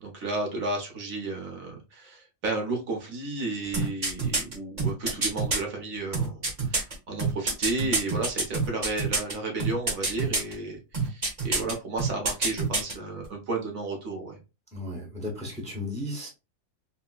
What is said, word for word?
Donc là, de là a surgi, heu, ben, un lourd conflit et où un peu tous les membres de la famille, heu, en ont profité et voilà, ça a été un peu la ré la la rébellion, on va dire et et voilà, pour moi, ça a marqué, je pense, heu, un point de non retour, ouais. Ouais, bah, d'après ce que tu me dis,